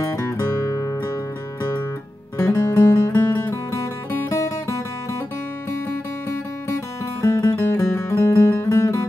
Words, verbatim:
(no speech)